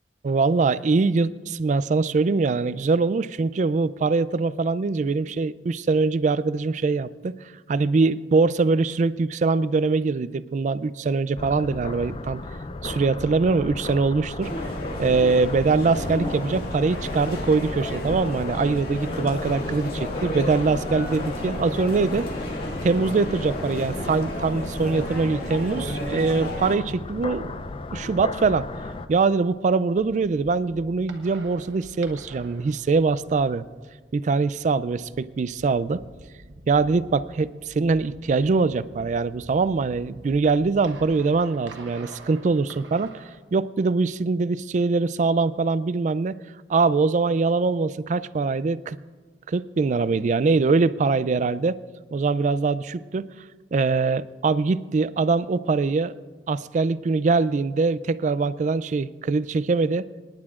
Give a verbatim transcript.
Valla iyi yırtmışsın, ben sana söyleyeyim yani. Hani güzel olmuş çünkü bu para yatırma falan deyince benim şey üç sene önce bir arkadaşım şey yaptı. Hani bir borsa böyle sürekli yükselen bir döneme girdiydik. Bundan üç sene önce falandı galiba, tam süreyi hatırlamıyorum ama üç sene olmuştur. Ee, bedelli askerlik yapacak, parayı çıkardı koydu köşeye, tamam mı? Hani ayırdı gitti bankadan kredi çekti. Bedelli askerlik dedi ki atıyorum neydi? Temmuz'da yatıracak parayı, yani san- tam son yatırma günü Temmuz. Ee, parayı çekti bu Şubat falan. Ya dedi bu para burada duruyor dedi. Ben gidip bunu gideceğim borsada hisseye basacağım dedi. Hisseye bastı abi. Bir tane hisse aldı ve spek bir hisse aldı. Ya dedik bak, hep senin hani ihtiyacın olacak para. Yani bu, tamam mı? Hani günü geldiği zaman parayı ödemen lazım. Yani sıkıntı olursun falan. Yok dedi, bu hissenin dedi şeyleri sağlam falan bilmem ne. Abi o zaman yalan olmasın, kaç paraydı? kırk, kırk bin lira mıydı ya? Neydi? Öyle bir paraydı herhalde. O zaman biraz daha düşüktü. Ee, abi gitti adam o parayı askerlik günü geldiğinde tekrar bankadan şey kredi çekemedi.